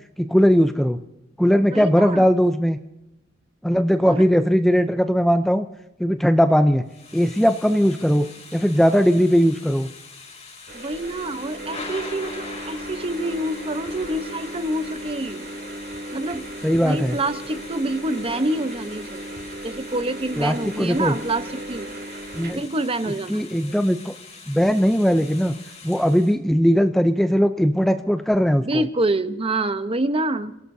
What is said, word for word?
कि cooler use करो, cooler में क्या बर्फ डाल दो उसमें। मतलब देखो अभी रेफ्रिजरेटर का तो मैं मानता हूँ क्योंकि ठंडा पानी है, एसी आप कम यूज करो या फिर ज्यादा डिग्री पे यूज करो। वही ना, और ऐसी ऐसी मतलब ऐसी चीजें यूज करो जो रिसाइकल हो सके। मतलब सही बात ये है। प्लास्टिक तो बिल्कुल बैन ही हो जानी चाहिए, जैसे पॉलीथीन बैन प्लास्टिक को होती है देखो, ना, प्लास्टिक की ये बिल्कुल बैन हो इसकी जाना चाहिए। एकदम इसको बैन नहीं हुआ है, लेकिन ना वो अभी भी इलीगल तरीके से लोग इंपोर्ट एक्सपोर्ट कर रहे हैं उसको। बिल्कुल हाँ, वही ना।